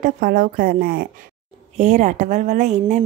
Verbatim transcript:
ට ෆලෝ කරන අය. ඒ රටවල් වල ඉන්න